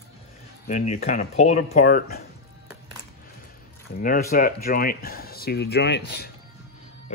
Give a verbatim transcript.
Then you kind of pull it apart, and there's that joint. See the joints?